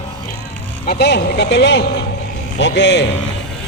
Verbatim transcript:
Ato, ikatulo. Okay.